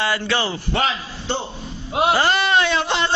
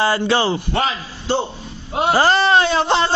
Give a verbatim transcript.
And go! One, two, oh! Ay, ang